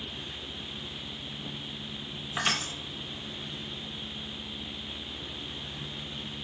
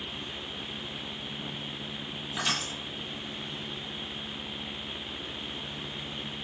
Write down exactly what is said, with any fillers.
(no speech)